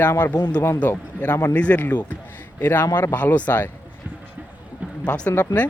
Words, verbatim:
আমার বন্ধু বান্ধব, এরা আমার নিজের লোক, এরা আমার ভালো চায়। ভাবছেন আপনি?